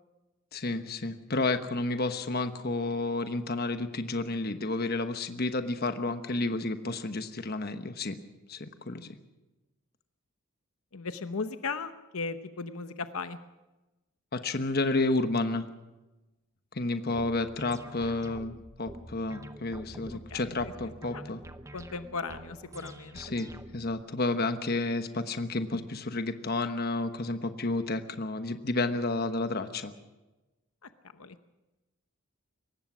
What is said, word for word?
Sì, sì, però ecco non mi posso manco rintanare tutti i giorni lì, devo avere la possibilità di farlo anche lì così che posso gestirla meglio. Sì, sì, quello sì. Invece musica, che tipo di musica fai? Faccio un genere urban, quindi un po' vabbè trap, pop, capito queste cose qui, cioè Okay, sì, trap, sì, pop. anche contemporaneo sicuramente. Sì, esatto. Poi vabbè anche spazio anche un po' s più sul reggaeton o cose un po' più techno, di dipende da dalla traccia. Ah, cavoli.